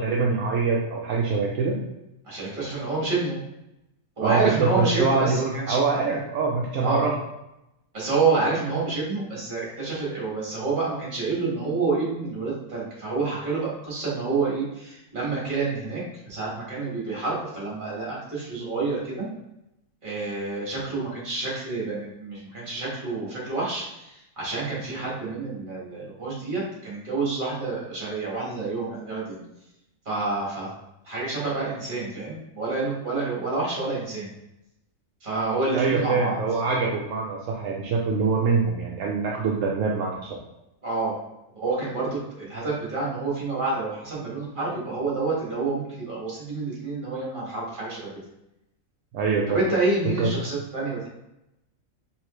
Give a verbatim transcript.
غالبًا يعيّط أو حاجة شبه كده. عشان يكتشف إن هو مش ابنه، هو آه عارف إن بالضبط، هو مش بس هو ابنه بس ما كانش هو عرف آه، ما كانش آه. معرّفه. بس هو عارف إن هو مش ابنه، بس اكتشف إن هو بس هو بقى ما كانش قايل له إن هو ابن الولاد التانية، فهو حكى له بقى القصة إن هو إيه، لمّا كان هناك ساعة ما كانوا بي بيحاربوا، فلمّا لقى طفل صغير كده آآ، شكله ما كانش شكل بني مش ما كانش شكله شكل وحش، عشان كان في حد من ال ال الوحوش ديّة كان اتجوّز واحدة بشرية، واحدة زيّهم يعني Paladin ف ف حاجة شبه بقى إنسان فاهم، ولا إنه ولا ولا وحش ولا إنسان، فهو الاتنين أيوه مع فاهم، بعض. فهو عجبه بمعنى أصح يعني شافه اللي هو منهم يعني قال ناخده نبناه بمعنى أصح. آه، وهو كان برضه الت الهدف بتاعه إن هو فيما بعد لو حصل ما بينهم حرب، يبقى هو دوّة اللي هو ممكن يبقى الوسيط بين الاتنين إن هو يمنع الحرب، حاجة شبه كده. أيوه طب فاهم، أنت إيه مين فكرت الشخصيات التانية بتح